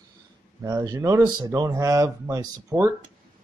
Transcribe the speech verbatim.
Now, as you notice, I don't have my support